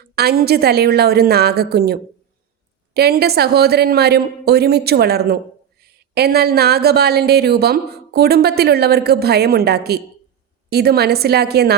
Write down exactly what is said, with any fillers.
അഞ്ച് തലയുള്ള ഒരു നാഗക്കുഞ്ഞും. രണ്ട് സഹോദരന്മാരും ഒരുമിച്ചു വളർന്നു. എന്നാൽ നാഗബാലന്റെ രൂപം കുടുംബത്തിലുള്ളവർക്ക് ഭയമുണ്ടാക്കി. ഇത് മനസ്സിലാക്കിയ